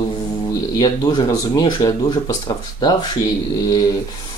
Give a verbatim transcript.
Я дуже розумію, що я дуже постраждавший.